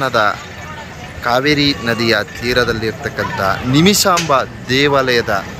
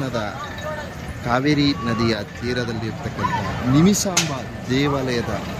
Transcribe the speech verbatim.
ಕಾವೇರಿ ನದಿಯ ತೀರದಲ್ಲಿರ್ತಕ್ಕಂಥ ನಿಮಿಷಾಂಬ ದೇವಾಲಯದ